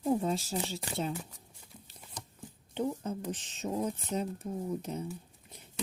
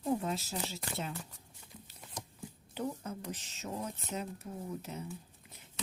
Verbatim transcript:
у ваше життя. Хто або що це буде?